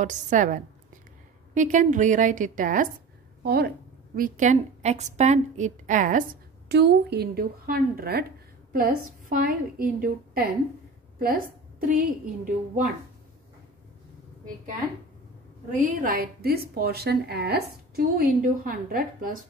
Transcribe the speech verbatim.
seven. We can rewrite it as, or we can expand it as two into one hundred plus five into ten plus three into one. We can rewrite this portion as two into one hundred plus